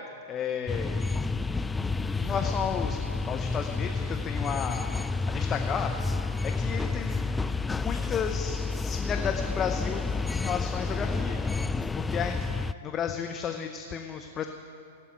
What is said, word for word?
É, em relação aos, aos Estados Unidos, o que eu tenho a, a destacar é que ele tem muitas similaridades com o Brasil em relação à geografia. Porque no Brasil e nos Estados Unidos temos